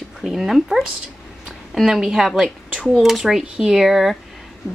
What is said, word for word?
clean them first. And then we have like tools right here.